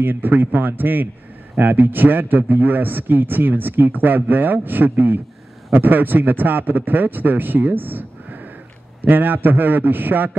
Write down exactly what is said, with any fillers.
in Prefontaine. Abby Gent of the U S Ski Team and Ski Club Vail should be approaching the top of the pitch. There she is. And after her will be Shark